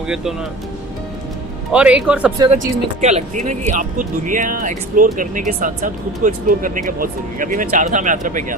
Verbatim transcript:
तो ना। और एक और सबसे ज़्यादा चीज़ मुझे क्या लगती है ना कि आपको दुनिया एक्सप्लोर करने के साथ साथ खुद को एक्सप्लोर करने का बहुत ज़रूरी है। अभी मैं चारधाम यात्रा पे गया